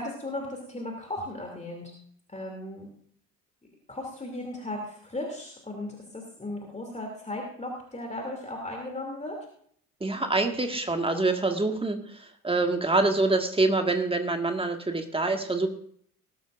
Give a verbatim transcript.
Hattest du noch das Thema Kochen erwähnt? Ähm, kochst du jeden Tag frisch und ist das ein großer Zeitblock, der dadurch auch eingenommen wird? Ja, eigentlich schon. Also, wir versuchen, ähm, grade so das Thema, wenn wenn mein Mann dann natürlich da ist, versuchen